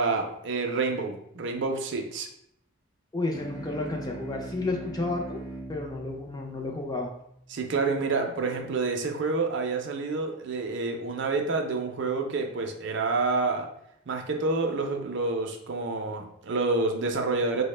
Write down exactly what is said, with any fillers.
Ah, eh, Rainbow, Rainbow Six. Uy, ese nunca lo alcancé a jugar. Sí lo he escuchado harto, pero no lo, no, no lo he jugado. Sí, claro, y mira, por ejemplo, de ese juego había salido eh, una beta de un juego que pues era más que todo los, los, como los desarrolladores